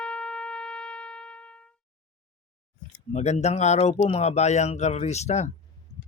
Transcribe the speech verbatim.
Magandang araw po mga bayang karlista.